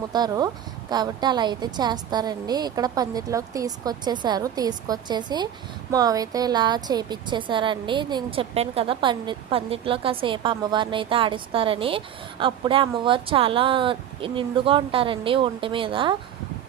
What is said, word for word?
అమ్ముతారు కాబట్టి అలా అయితే చేస్తారండి. ఇక్కడ పందిట్లోకి తీసుకొచ్చేసారు. తీసుకొచ్చేసి మావైతే ఇలా చేపించేశారండి. నేను చెప్పాను కదా పండి పందిట్లో కాసేపు అమ్మవారిని అయితే ఆడిస్తారని. అప్పుడే అమ్మవారు చాలా నిండుగా ఉంటారండి ఒంటి మీద.